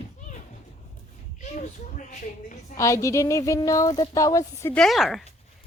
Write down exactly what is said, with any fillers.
She was grabbing these. I didn't even know that that was there.